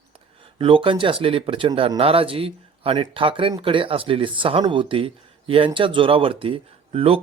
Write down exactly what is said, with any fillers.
लोकांची असलेली प्रचंड नाराजी आणि ठाकरेंकडे असलेली सहानुभूती यांच्या जोरावरती लोक